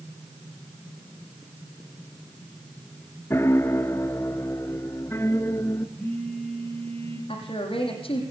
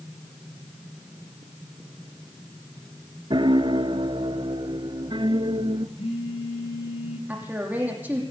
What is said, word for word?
After a reign of two